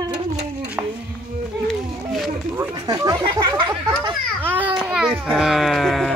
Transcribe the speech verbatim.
Ah.